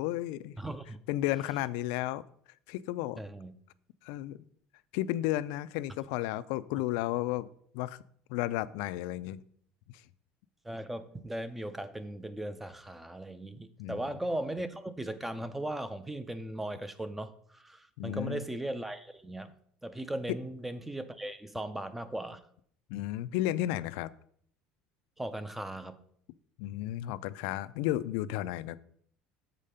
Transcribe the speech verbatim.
โอ้ยเป็นเดือนขนาดนี้แล้วพี่ก็บอกเออเออพี่เป็นเดือนนะแค่นี้ก็พอแล้วก็ก็รู้แล้วว่าว่าว่าระดับไหนอะไรอย่างงี้ใช่ก็ได้มีโอกาสเป็นเป็นเดือนสาขาอะไรอย่างนี้อืแต่ว่าก็มไม่ได้เข้าร่วมกิจกรรมครับเพราะว่าของพี่มันเป็นมอเอกชนเนาะอืมันก็ไม่ได้ซีมเรียสอะไรอะไรอย่างเงี้ยแต่พี่ก็เน้พี่นเน้นที่จะไปซ้อมบาสมากกว่าอืมพี่เรียนที่ไหนนะครับหอการค้าครับอืมหอการค้าอยู่อยู่แถวไหนนะ